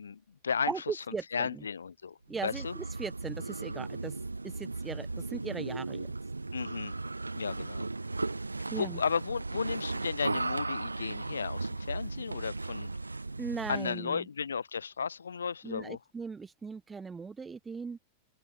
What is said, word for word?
Hm, Oh, sie beeinflusst ist vom vierzehn. Fernsehen und so, Ja, sie weißt du? sie ist vierzehn, das ist egal. Das ist jetzt ihre das sind ihre Jahre jetzt. Mhm. Ja, genau. Ja. Wo aber wo wo nimmst du denn deine Modeideen her? Aus'm Fernsehen oder von anderen Nein. Leuten, wenn du auf der Straße rumläufst oder N wo? ich nehme ich nehme keine Modeideen.